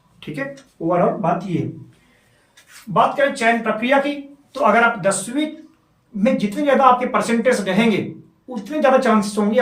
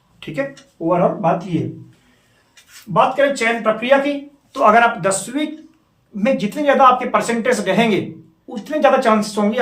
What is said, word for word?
ठीक है, ओवरऑल बात ये। बात करें चयन प्रक्रिया की, तो अगर आप दसवीं में जितने ज्यादा आपके परसेंटेज रहेंगे उतने ज्यादा चांसेस होंगे